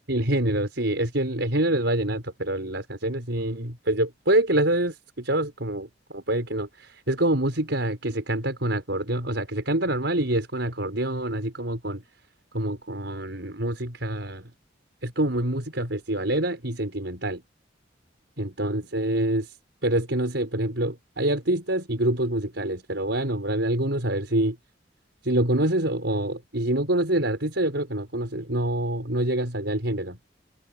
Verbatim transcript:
El género, sí, es que el, el género es vallenato, pero las canciones sí, pues yo puede que las hayas escuchado como, como puede que no. Es como música que se canta con acordeón, o sea, que se canta normal y es con acordeón, así como con, como con música, es como muy música festivalera y sentimental. Entonces, pero es que no sé, por ejemplo, hay artistas y grupos musicales, pero voy a nombrar algunos a ver si, si lo conoces o, o- y si no conoces el artista, yo creo que no conoces, no, no llega hasta allá el género.